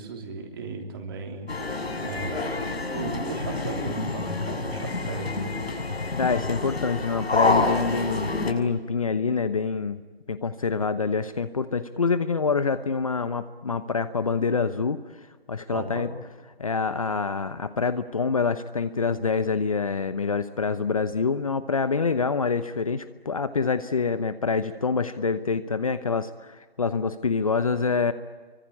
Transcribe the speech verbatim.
E, e também... Ah, isso é importante, né? Uma praia bem, bem limpinha ali, né? Bem, bem conservada ali, acho que é importante. Inclusive aqui agora já tem uma, uma, uma praia com a bandeira azul, acho que ela tá em, é a, a, a Praia do Tomba, ela acho que tá entre as dez ali, é, melhores praias do Brasil. É uma praia bem legal, uma areia diferente, apesar de ser, né, praia de tomba, acho que deve ter também aquelas, aquelas ondas perigosas, é...